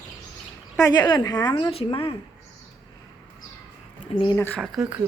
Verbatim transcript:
ป้าอย่าเอิ้นหามันมันสิมาอันนี้นะคะก็คือ